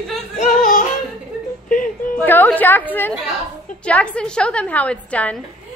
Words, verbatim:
Go, Jackson. Jackson, show them how it's done.